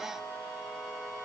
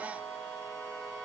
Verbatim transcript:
(no speech)